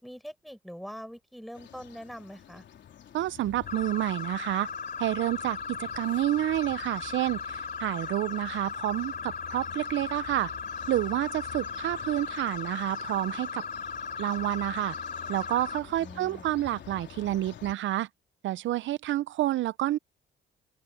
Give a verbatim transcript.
มีเทคนิคหรือว่าวิธีเริ่มต้นแนะนำไหมคะก็สำหรับมือใหม่นะคะให้เริ่มจากกิจกรรมง่ายๆเลยค่ะเช่นถ่ายรูปนะคะพร้อมกับพร็อพเล็กๆอะค่ะหรือว่าจะฝึกท่าพื้นฐานนะคะพร้อมให้กับรางวัลนะคะแล้วก็ค่อยๆเพิ่มความหลากหลายทีละนิดนะคะจะช่วยให้ทั้งคนแล้วก็